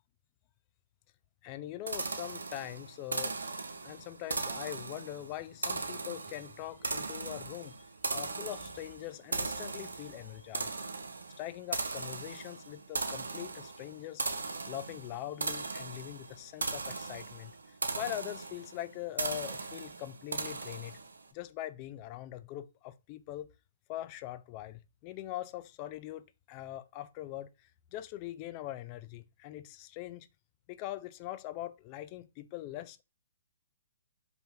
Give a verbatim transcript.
And you know, sometimes, uh, and sometimes I wonder why some people can talk into a room uh, full of strangers and instantly feel energized, striking up conversations with the complete strangers, laughing loudly and living with a sense of excitement, while others feels like uh, uh, feel completely drained just by being around a group of people for a short while, needing hours of solitude uh, afterward just to regain our energy. And it's strange because it's not about liking people less